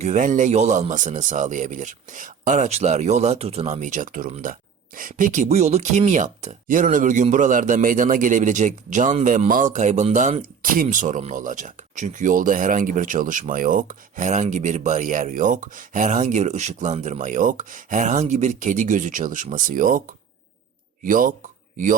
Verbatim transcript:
güvenle yol almasını sağlayabilir. Araçlar yola tutunamayacak durumda. Peki bu yolu kim yaptı? Yarın öbür gün buralarda meydana gelebilecek can ve mal kaybından kim sorumlu olacak? Çünkü yolda herhangi bir çalışma yok, herhangi bir bariyer yok, herhangi bir ışıklandırma yok, herhangi bir kedi gözü çalışması yok. Yok, yok.